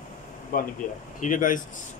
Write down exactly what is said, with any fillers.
बन गया। ठीक है गाइस।